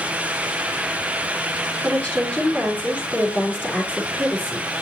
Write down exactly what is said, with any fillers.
In exchange in Francis, they advanced to acts of courtesy,